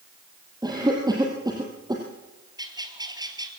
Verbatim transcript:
(no speech)